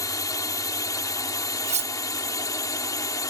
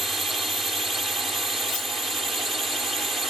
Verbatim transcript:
(no speech)